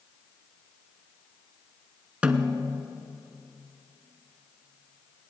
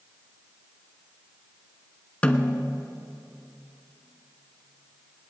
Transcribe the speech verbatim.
(no speech)